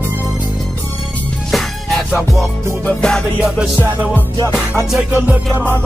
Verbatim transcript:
As I walk through the valley of the shadow of death, I take a look at my